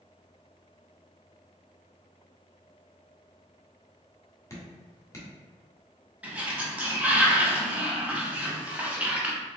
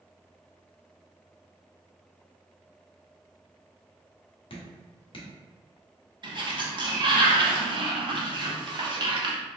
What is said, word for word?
(no speech)